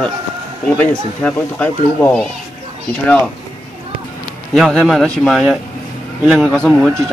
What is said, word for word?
我本人身体帮都改不了喎，你瞧了？以後睇埋都去買呀，你兩個告訴我幾